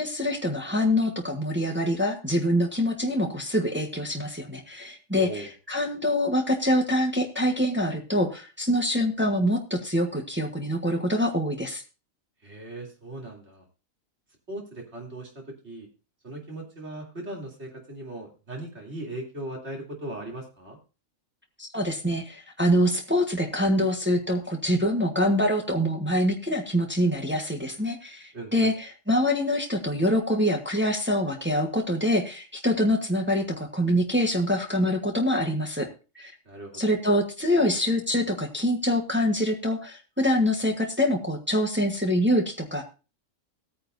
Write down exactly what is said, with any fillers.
する人の反応とか盛り上がりが自分の気持ちにもこうすぐ影響しますよね。で、おー。感動を分かち合う体験体験があると、その瞬間はもっと強く記憶に残ることが多いです。へえ、そうなんだ。スポーツで感動した時、その気持ちは普段の生活にも何かいい影響を与えることはありますか？そうですね。あの、スポーツで感動すると、こう自分も頑張ろうと思う前向きな気持ちになりやすいですね。で、うんうん。周りの人と喜びや悔しさを分け合うことで、人とのつながりとかコミュニケーションが深まることもあります。なるほど。それと、強い集中とか緊張を感じると、普段の生活でもこう挑戦する勇気とか